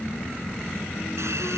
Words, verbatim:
(no speech)